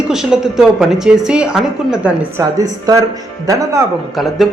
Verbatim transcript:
కుశలతతో పనిచేసి అనుకున్న దాన్ని సాధిస్తారు. ధనలాభం కలదు.